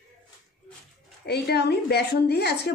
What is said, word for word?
এইটা আমি বেসন দিয়ে আজকে